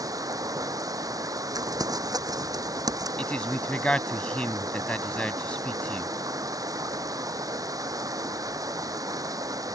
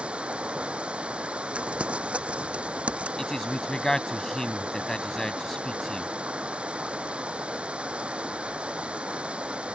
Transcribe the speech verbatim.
It is with regard to him that I desire to speak to you.